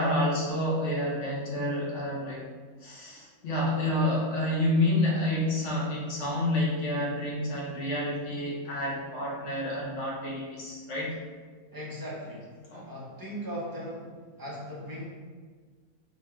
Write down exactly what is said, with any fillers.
are also a danger uh, right? Yeah, uh, uh, you mean it's uh, it sound like uh, dreams and reality are partner and not enemies, right? Exactly. Uh, think of them as the big